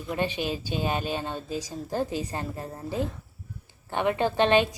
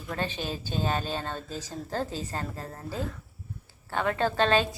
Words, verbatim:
కూడా షేర్ చేయాలి అనే ఉద్దేశంతో తీశాను కదండి. కాబట్టి ఒక లైక్